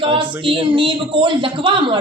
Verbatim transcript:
विकास की नींव को लकवा मार